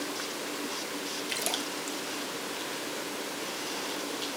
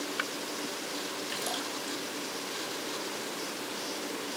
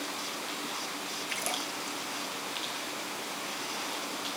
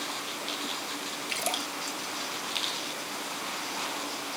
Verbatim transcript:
(no speech)